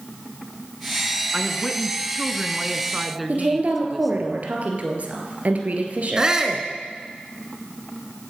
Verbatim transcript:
I have witnessed children lay aside their games. He came down the corridor talking to himself and greeted Fisher. Hey!